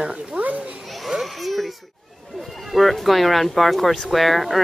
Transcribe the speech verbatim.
One. It's pretty sweet. We're going around Barkhor Square.